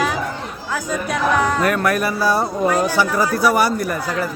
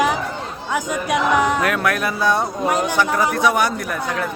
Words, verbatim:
असं त्यांना महिलांना संक्रांतीचा वाण दिलाय सगळ्यात